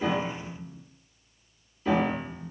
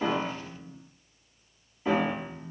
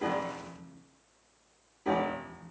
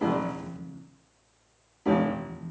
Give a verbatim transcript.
(no speech)